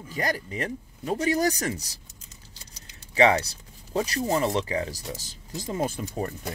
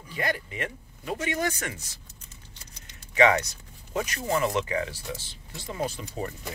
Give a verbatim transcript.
don't get it, man. Nobody listens. Guys, what you want to look at is this. This is the most important thing.